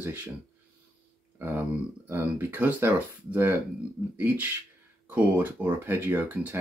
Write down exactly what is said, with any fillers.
position. Um, and because there are, there, each chord or arpeggio contains